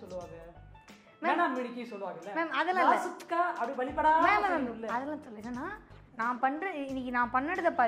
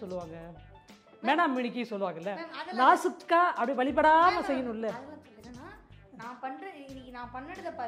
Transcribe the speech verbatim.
சொல்லுவாங்க. மேடம் மினிக்கி சொல்லுவாங்கல்ல, அதெல்லாம் சுத்தா அப்படி வழிபடாம செய்யணும்ல. அதெல்லாம் சொல்லுங்கன்னா நான் பண்ற இன்னைக்கு நான் பண்ணறத